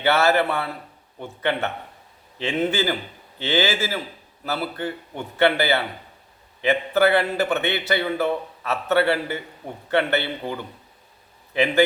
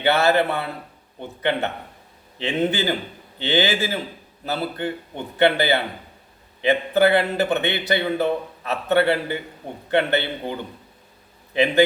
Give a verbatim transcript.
വികാരമാണ് ഉത്കണ്ഠ. എന്തിനും ഏതിനും നമുക്ക് ഉത്കണ്ഠയാണ്. എത്ര കണ്ട് പ്രതീക്ഷയുണ്ടോ അത്ര കണ്ട് ഉത്കണ്ഠയും കൂടും. എന്തെങ്കിലും